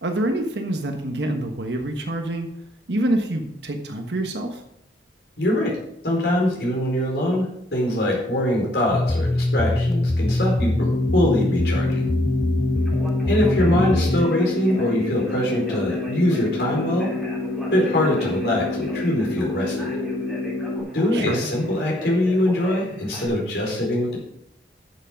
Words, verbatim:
Are there any things that can get in the way of recharging, even if you take time for yourself? You're right. Sometimes, even when you're alone, things like worrying thoughts or distractions can stop you from fully recharging. And if your mind is still racing or you feel pressured to use your time well, it's a bit harder to relax and truly feel rested. Doing a Sure. simple activity you enjoy instead of just sitting with